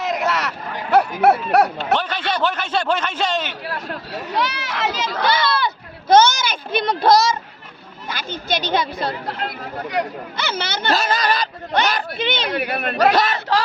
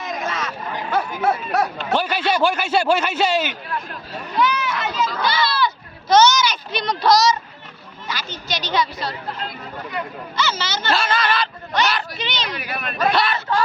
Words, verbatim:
ভয় খাইছে ভয় খাইছে ভয় খাইছে ধর আইসক্রিম ধর চাটি চাটি খাবি সব এ মার মার আইসক্রিম